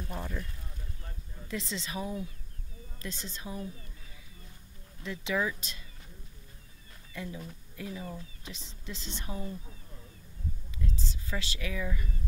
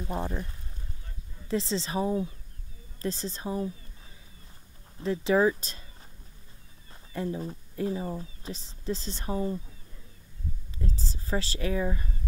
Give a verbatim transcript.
water. This is home. This is home. The dirt and the, you know, just this is home. It's fresh air.